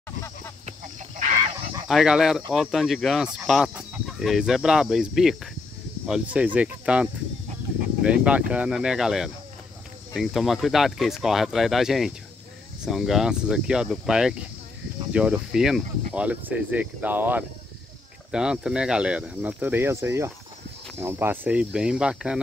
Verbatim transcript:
Aí galera, olha o tanto de ganso, pato. Eles é brabo, eles bica. Olha pra vocês verem que tanto. Bem bacana, né galera? Tem que tomar cuidado que eles correm atrás da gente. São gansos aqui ó, do parque de Ouro Fino. Olha pra vocês verem que da hora. Que tanto, né galera? Natureza aí ó. É um passeio bem bacana.